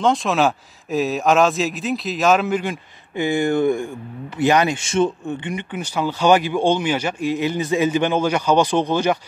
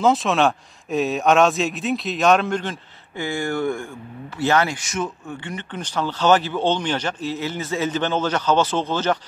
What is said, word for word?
Ondan sonra e, araziye gidin ki yarın bir gün e, yani şu günlük gülistanlık hava gibi olmayacak. E, elinizde eldiven olacak, hava soğuk olacak.